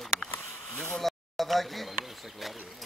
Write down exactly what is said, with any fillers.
Λίγο λαδάκι.